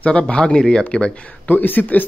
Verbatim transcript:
ज़्यादा भाग नहीं रही है आपकी बाइक। तो इसी इस